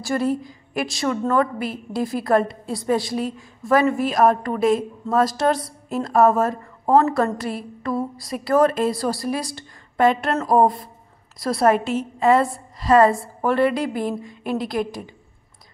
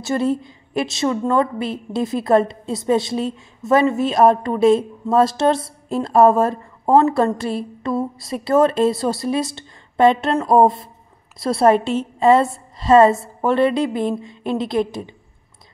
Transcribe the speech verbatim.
century, it should not be difficult, especially when we are today masters in our own country, to secure a socialist pattern of society as has already been indicated.